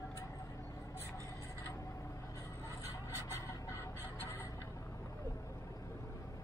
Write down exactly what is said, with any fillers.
(no speech)